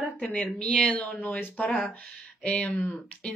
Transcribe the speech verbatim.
para tener miedo, no es para eh,